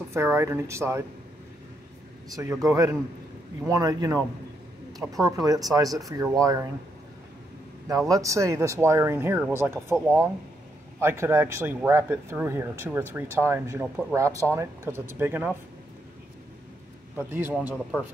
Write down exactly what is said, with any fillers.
ferrite on each side. So you'll go ahead and you want to, you know, appropriate size it for your wiring. Now let's say this wiring here was like a foot long. I could actually wrap it through here two or three times, you know, put wraps on it because it's big enough. But these ones are the perfect